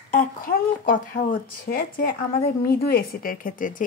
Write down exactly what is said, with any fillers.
এখন কথা হচ্ছে যে আমাদের মৃদু অ্যাসিডের ক্ষেত্রে যে